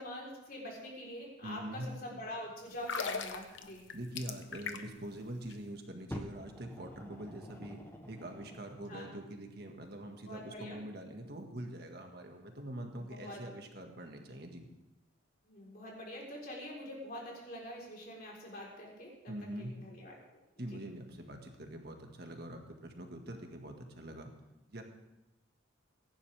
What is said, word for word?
इस्तेमाल से बचने के लिए हुँ, हुँ, आपका हुँ। सबसे बड़ा सुझाव क्या रहेगा? जी। देखिए अ अ, डिस्पोज़ेबल चीज़ें यूज़ करनी चाहिए और आज तो एक वाटर बबल जैसा भी एक आविष्कार हो गया है, जो हाँ। कि देखिए मतलब हम सीधा बहुत उसको मुँह बढ़िया। में डालेंगे तो वो घुल जाएगा हमारे मुँह में। तो मैं मानता हूँ कि ऐसे बहुत आविष्कार बढ़ने चाहिए। जी। हुँ, बहुत बढ़िया। तो चलिए मुझे बहुत अच्छा लगा इस विषय में आपसे बात करके। तब हुँ, तक के हुँ। लिए धन्यवाद। जी, जी। मुझे भी आपसे बातचीत करके बहुत अच्छा लगा और आपके प्रश्नों के उत्तर देके बहुत अच्छा लगा। जी, आप